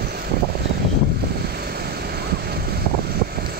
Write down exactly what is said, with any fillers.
(no speech)